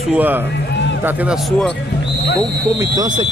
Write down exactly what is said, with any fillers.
Sua, tá tendo a sua concomitância